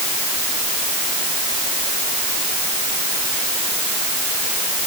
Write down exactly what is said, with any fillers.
(no speech)